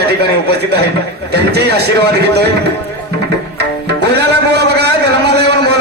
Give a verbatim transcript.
ठिकाणी उपस्थित आहेत त्यांचे आशीर्वाद घेतोय. बोलायला बोला बघा, जन्माला येऊन बोला.